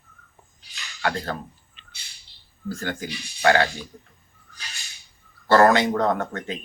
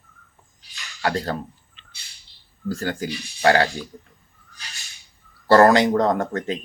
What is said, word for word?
അദ്ദേഹം ബിസിനസ്സിൽ പരാജയപ്പെട്ടു. കൊറോണയും കൂടെ വന്നപ്പോഴത്തേക്ക്